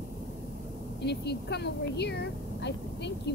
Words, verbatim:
And if you come over here, I think you